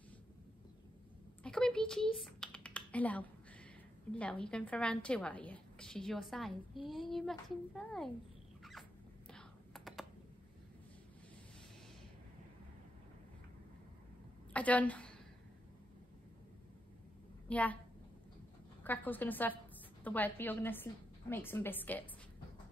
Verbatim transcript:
Hey, come in, Peaches. Hello. Hello, you going for round two, are you? Because she's your size. Yeah, you're matching size. I done. Yeah. Crackle's going to surf the web, but you're going to make some biscuits.